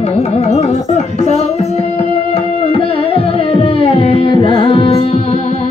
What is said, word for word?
(no speech)